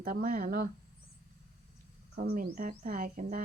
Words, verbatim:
ตามาเนาะคอมเมนต์ทักทายกันได้